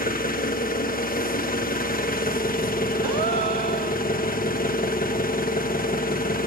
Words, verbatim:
(no speech)